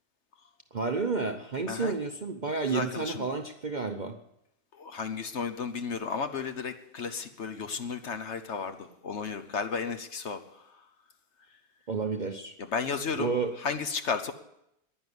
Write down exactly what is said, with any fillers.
Harbi mi? Hangisini Aha, oynuyorsun? Bayağı kız yedi tane arkadaşım. falan çıktı galiba. Hangisini oynadığımı bilmiyorum ama böyle direkt klasik böyle yosunlu bir tane harita vardı. Onu oynuyorum. Galiba en eskisi o. Olabilir. Ya ben yazıyorum. Bu Hangisi çıkarsa